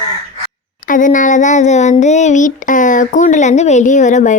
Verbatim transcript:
அதனால தான் அது வந்து வீட் கூண்டுலேருந்து வெளியே வர பயம்.